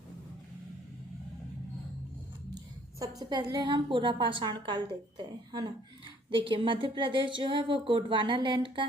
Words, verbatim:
सबसे पहले हम पूरा पाषाण काल देखते हैं, है ना। देखिए, मध्य प्रदेश जो है वो गोंडवाना लैंड का